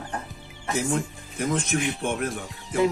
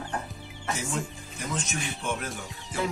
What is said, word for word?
Tem muito, tem muitos tipos de pobre, Doc.